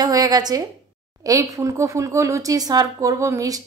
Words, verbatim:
হয়ে গেছে। এই ফুলকো ফুলকো লুচি সার্ভ করব মিষ্টি